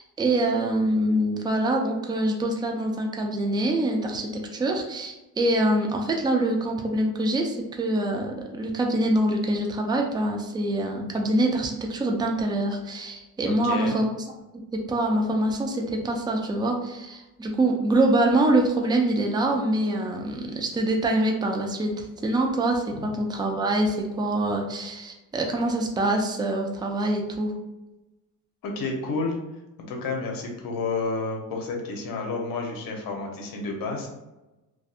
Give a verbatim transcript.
Et euh, voilà, donc euh, je bosse là dans un cabinet d'architecture. Et euh, en fait, là, le grand problème que j'ai, c'est que euh, le cabinet dans lequel je travaille, ben, c'est un cabinet d'architecture d'intérieur. Et Ok. moi, ma formation, c'était pas, ma formation, c'était pas ça, tu vois. Du coup, globalement, le problème, il est là, mais euh, je te détaillerai par la suite. Sinon, toi, c'est quoi ton travail? C'est quoi, euh, comment ça se passe euh, au travail et tout? Ok, cool. En tout cas, merci pour, euh, pour cette question. Alors, moi, je suis informaticien de base.